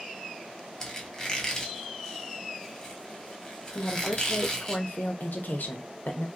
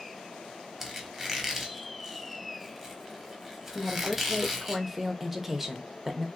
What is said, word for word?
You have a first-rate cornfield education, but no.